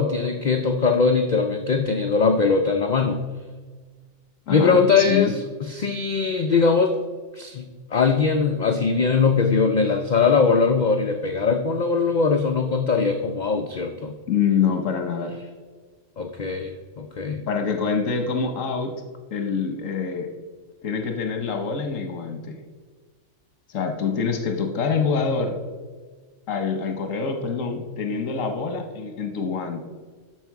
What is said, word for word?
tiene que tocarlo literalmente teniendo la pelota en la mano. Mi Ajá, pregunta sí. es si, digamos, alguien así bien enloquecido le lanzara la bola al jugador y le pegara con la bola al jugador, eso no contaría como out, ¿cierto? No, para nada. Ok, ok. Para que cuente como out, el, eh, tiene que tener la bola en el guante. O sea, tú tienes que tocar al jugador, al, al corredor, perdón, teniendo la bola en, en tu guante.